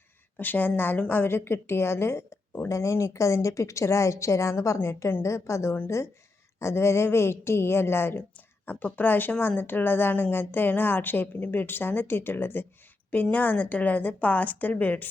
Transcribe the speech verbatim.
പക്ഷേ എന്നാലും അവർ കിട്ടിയാൽ ഉടനെ എനിക്കതിൻ്റെ പിക്ചർ അയച്ചു തരാമെന്ന് പറഞ്ഞിട്ടുണ്ട്. അപ്പം അതുകൊണ്ട് അതുവരെ വെയിറ്റ് ചെയ്യുക എല്ലാവരും. അപ്പോൾ പ്രാവശ്യം വന്നിട്ടുള്ളതാണ് ഇങ്ങനത്തെയാണ് ഹാർട്ട് ഷേപ്പിൻ്റെ ബീഡ്സാണ് എത്തിയിട്ടുള്ളത്. പിന്നെ വന്നിട്ടുള്ളത് പാസ്റ്റൽ ബീഡ്സ്.